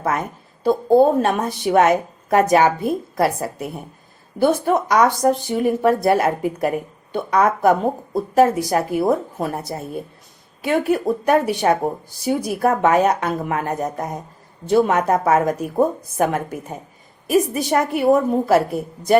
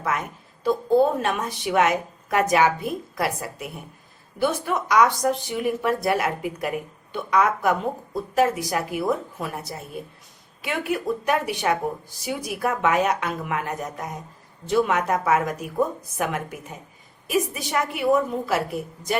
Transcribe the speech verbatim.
पाए तो ओम नमः शिवाय का जाप भी कर सकते हैं। दोस्तों, आप सब शिवलिंग पर जल अर्पित करें तो आपका मुख उत्तर दिशा की ओर होना चाहिए, क्योंकि उत्तर दिशा को शिव जी का बाया अंग माना जाता है, जो माता पार्वती को समर्पित है। इस दिशा की ओर मुंह करके जल